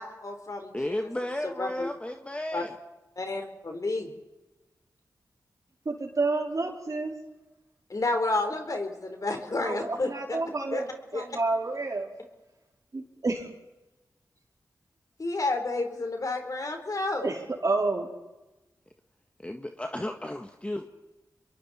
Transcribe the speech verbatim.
or from Amen, Rev. Amen. Amen for me. Put the thumbs up, sis. Not with all them babies in the background. I'm not talking about Rev. He had babies in the background too. Oh. Excuse me.